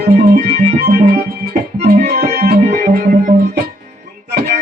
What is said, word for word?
(no speech)